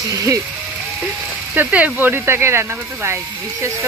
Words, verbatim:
সত্যি বড়িটাকে রান্না করতে পারি বিশ্বাস